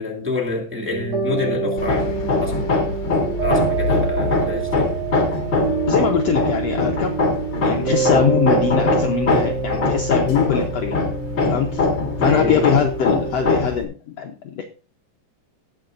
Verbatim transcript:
الدول ال- المدن الأخرى العاصمة العاصمة كذا بنغلاديش طيب. زي ما قلت لك يعني آه، كم يعني تحسها مو مدينة أكثر منها، يعني تحسها مو بالقرية، فهمت؟ فأنا أبي أبي هذا ال- هذا هذا ال- ال-